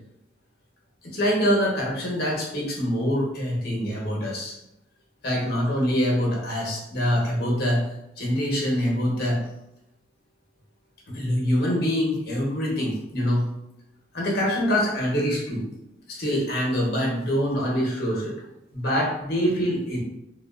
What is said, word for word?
It's like uh, the corruption that speaks more uh, thing about us, like not only about us, the about the generation, about the human being, everything, you know. And the corruption cause anger is too, still anger, but don't always shows it. But they feel it.